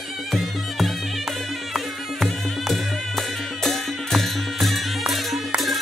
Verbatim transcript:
(no speech)